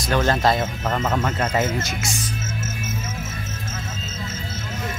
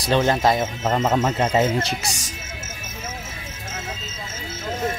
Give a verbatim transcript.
Slow lang tayo, baka makamagka tayo ng chicks.